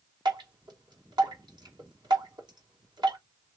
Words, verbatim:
(no speech)